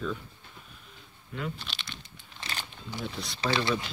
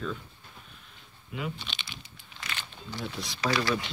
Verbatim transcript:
here. No? We got the spiderweb